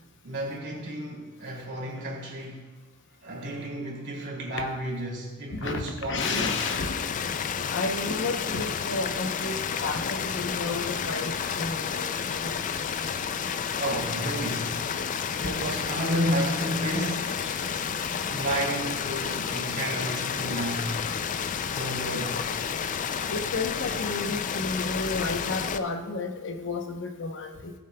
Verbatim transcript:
Navigating a foreign country, uh, dealing with different languages, it builds confidence. I remember being so confused after figuring out the French in Oh, really? It was another masterpiece, trying to encourage It felt like a movie from the movie I had to admit it was a bit romantic.